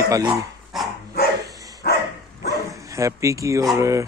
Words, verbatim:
खाली हैप्पी की और